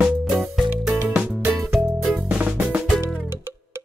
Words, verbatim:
(no speech)